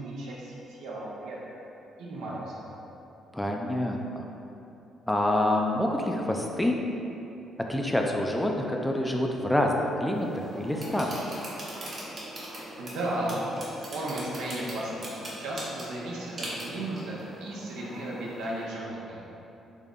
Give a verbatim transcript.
части тела, например, или морозом. Понятно. А могут ли хвосты отличаться у животных, которые живут в разных климатах или странах? Да, форма и строение хвоста часто зависит от климата и среды обитания животных.